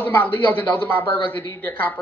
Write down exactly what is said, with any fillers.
Those are my Leos and those are my Virgos that need their confirmation.